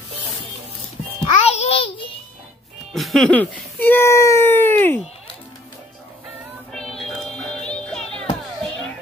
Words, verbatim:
Yay!